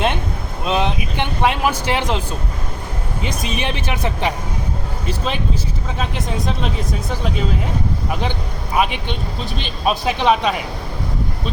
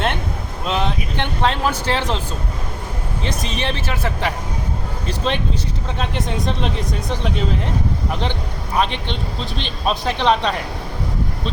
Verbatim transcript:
Then it can climb on stairs also, ये सीढ़ियाँ भी चढ़ सकता है। इसको एक विशिष्ट प्रकार के सेंसर लगे सेंसर्स लगे हुए हैं, अगर आगे कुछ भी ऑब्स्टैकल आता है, कुछ